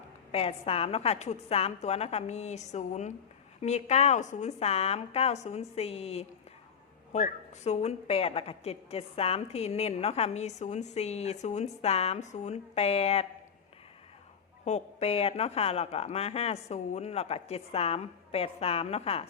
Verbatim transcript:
แปดสามเนาะค่ะชุดสามตัวเนาะค่ะมีศูนย์มีเก้าศูนย์สามเก้าศูนย์สี่หกศูนย์แปดแล้วก็เจ็ดเจ็ดสามที่เน้นเนาะค่ะมีศูนย์สี่ศูนย์สามศูนย์แปดหกแปดเนาะค่ะแล้วก็มาห้าศูนย์แล้วก็เจ็ดสามแปดสามเนาะค่ะ